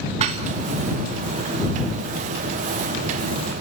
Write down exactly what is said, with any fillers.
(no speech)